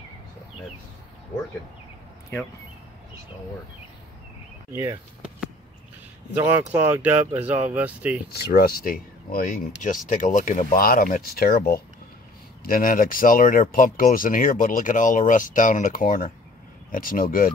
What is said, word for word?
Something that's working. Yep. Just don't work. Yeah. It's all clogged up. It's all rusty. It's rusty. Well, you can just take a look in the bottom. It's terrible. Then that accelerator pump goes in here, but look at all the rust down in the corner. That's no good.